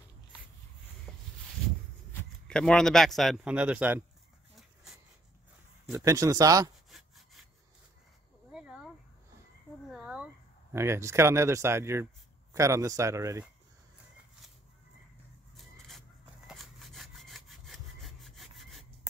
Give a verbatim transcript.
Cut more on the back side, on the other side. Is it pinching the saw? A little. No. Okay, just cut on the other side. You're cut on this side already.